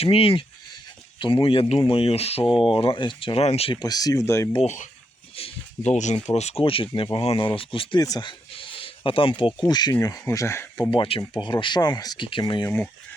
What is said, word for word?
ячмінь. Тому я думаю, що ранший посів, дай Бог, должен проскочити, непогано розкуститися. А там по кущенню вже побачимо по грошам, скільки ми йому